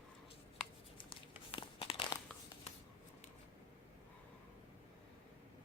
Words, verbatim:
(no speech)